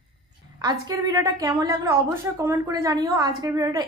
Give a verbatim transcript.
আজকের ভিডিওটা কেমন লাগলো অবশ্যই কমেন্ট করে জানিও। আজকের ভিডিওটা